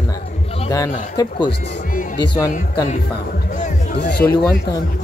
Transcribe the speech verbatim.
Ghana, Cape Coast. This one can be found. This is only one time.